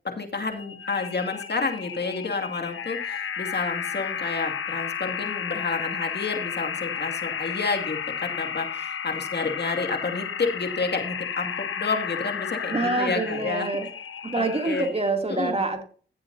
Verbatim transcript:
Pernikahan, eee, zaman sekarang gitu ya. Jadi orang-orang tuh bisa langsung kayak transfer mungkin berhalangan hadir, bisa langsung transfer aja gitu kan tanpa harus nyari-nyari atau nitip gitu ya, kayak nitip amplop dong gitu kan biasanya kayak gitu Nah ya, Kak, ya. bener, apalagi untuk Oke, ya mhm. saudara